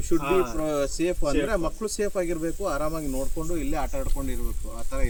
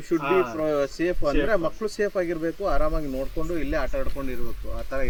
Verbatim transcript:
Should be safe ಅಂದ್ರೆ ಮಕ್ಕಳು safe ಆಗಿರ್ಬೇಕು, ಆರಾಮಾಗಿ ನೋಡ್ಕೊಂಡು ಇಲ್ಲೇ ಆಟ ಆಡ್ಕೊಂಡು ಇರ್ಬೇಕು. ಆ ತರ